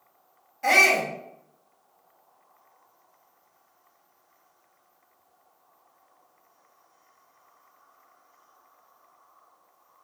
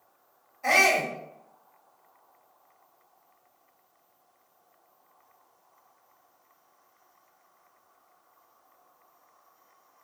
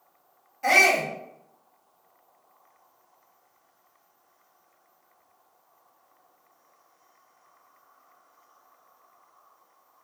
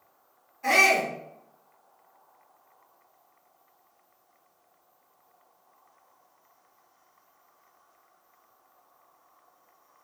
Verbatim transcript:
Hey!